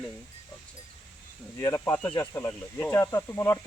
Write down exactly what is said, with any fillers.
याला पातच जास्त लागलं याच्या आता तुम्हाला वाटतं